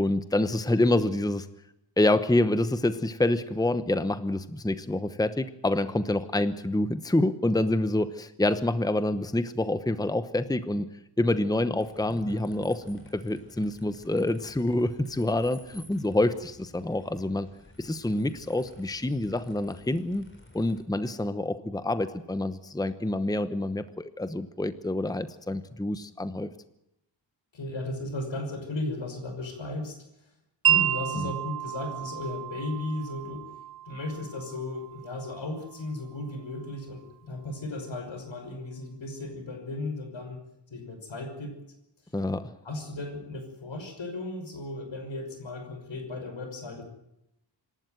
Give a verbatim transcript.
Und dann ist es halt immer so dieses: „Ja, okay, aber das ist jetzt nicht fertig geworden. Ja, dann machen wir das bis nächste Woche fertig.“ Aber dann kommt ja noch ein To-do hinzu und dann sind wir so: „Ja, das machen wir aber dann bis nächste Woche auf jeden Fall auch fertig.“ Und immer die neuen Aufgaben, die haben dann auch so mit Perfektionismus, äh, zu zu hadern und so häuft sich das dann auch. Also, man es ist so 'n Mix aus, wir schieben die Sachen dann nach hinten und man ist dann aber auch überarbeitet, weil man sozusagen immer mehr und immer mehr Pro also, Projekte oder halt sozusagen To-dos anhäuft. Okay, ja, das ist was ganz Natürliches, was du da beschreibst. Du hast es auch gut gesagt, das ist euer Baby, so du du möchtest das so ja, so aufziehen, so gut wie möglich und dann passiert das halt, dass man irgendwie sich 'n bisschen übernimmt und dann sich mehr Zeit gibt. Ja. Hast du denn 'ne Vorstellung, so wenn wir jetzt mal konkret bei der Webseite